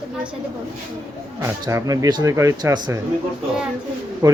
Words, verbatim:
বিয়ে শাদী করছি। আচ্ছা, আপনার বিয়ে শাদী করার ইচ্ছা আছে?